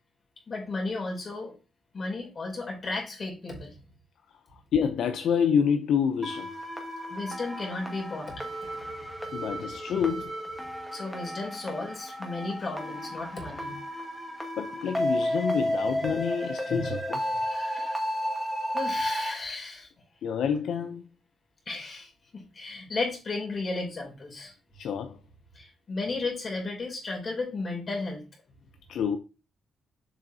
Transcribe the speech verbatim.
But money also money also attracts fake people. Yeah, that's why you need to wisdom. Wisdom cannot be bought. That is true. So wisdom solves many problems, not money. But like wisdom without money is still suffer. You're welcome. Let's bring real examples. Sure. Many rich celebrities struggle with mental health. True.